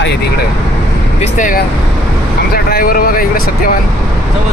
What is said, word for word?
आहेत इकडं दिसतंय का आमचा ड्रायव्हर बघा इकडे सत्यवान